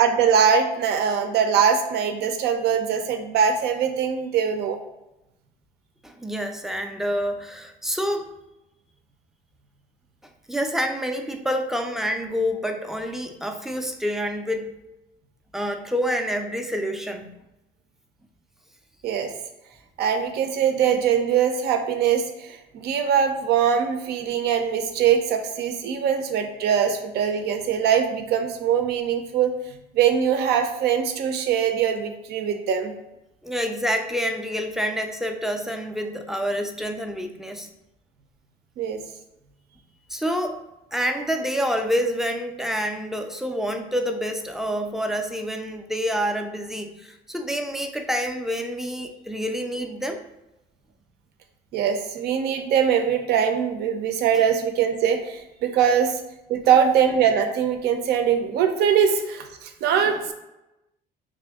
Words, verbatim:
At the last, ni- uh, the last night, the struggles, the setbacks, everything they know. Yes, and uh, so yes, and many people come and go, but only a few stay and with uh, throw and every solution. Yes, and we can say their generous happiness give a warm feeling and mistakes success even sweater sweater we can say life becomes more meaningful when you have friends to share your victory with them. Yeah, exactly. And real friend accept us and with our strength and weakness. Yes. So and the, they always went and so want to the best uh, for us even they are busy. So they make a time when we really need them. Yes, we need them every time b- beside us, we can say, because without them we are nothing, we can say. And a good friend is not